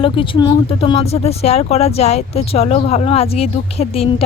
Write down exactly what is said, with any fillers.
ভালো কিছু মুহূর্ত তোমাদের সাথে শেয়ার করা যায়। তো চলো ভাবলাম আজকে দুঃখের দিনটা